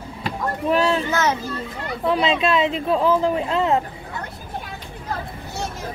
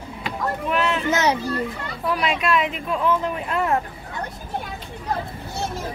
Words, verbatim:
Wow. Oh my God, you go all the way up.